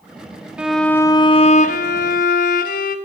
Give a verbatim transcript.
(no speech)